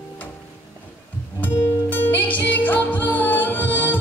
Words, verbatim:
İki kapı